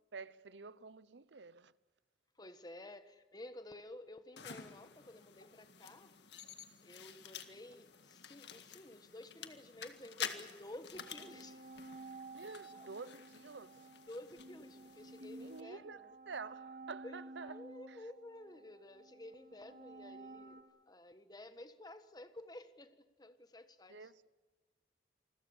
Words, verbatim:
Pé frio eu como o dia inteiro. Pois é. Menina, quando eu, eu vim pra Europa, quando eu mudei pra cá, eu engordei, sim, sim, os dois primeiros meses eu engordei doze quilos. doze quilos? doze quilos, porque eu cheguei no inverno. Menina do céu! Eu cheguei no inverno e aí a ideia mesmo é só eu comer. Eu fico satisfeita.